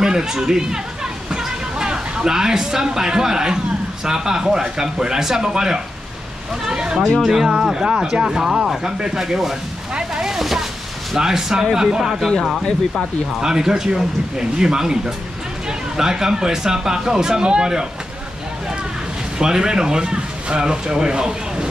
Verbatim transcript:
面的指令，来三百块来，三百块来干杯，来下面关了。朋友你好，大家好，干杯菜给我来。来打电话。来三百块干杯。好 ，everybody 好。啊，你可以去用免疫忙你的。来干杯三百，够三百块了。关里面两份，哎呀，六十位吼。